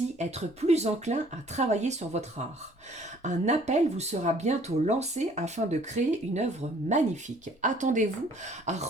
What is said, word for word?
être plus enclin à travailler sur votre art. Un appel vous sera bientôt lancé afin de créer une œuvre magnifique. Attendez-vous à